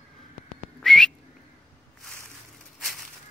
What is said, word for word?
(no speech)